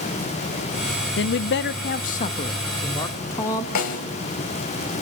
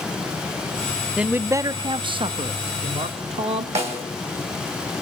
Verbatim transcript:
Then we'd better have supper, remarked Tom.